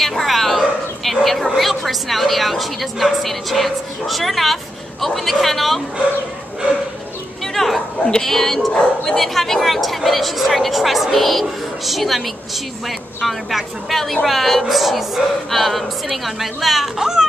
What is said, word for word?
get her out and get her real personality out, she does not stand a chance. Sure enough, open the kennel, new dog. And within having around ten minutes, she's starting to trust me. She let me. She went on her back for belly rubs. She's um, sitting on my lap. Oh!